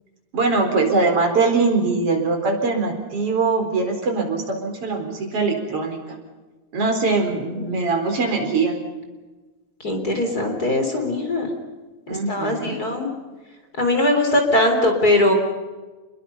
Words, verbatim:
Bueno, pues además del indie y del rock alternativo, vieras que me gusta mucho la música electrónica. No sé, m- me da mucha energía. Qué interesante eso, mija. Está Ujú. vacilón. A mí no me gusta tanto, pero